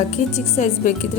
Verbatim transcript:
cake ಚಿಕ್ಕ size ಬೇಕಿದ್ರೆ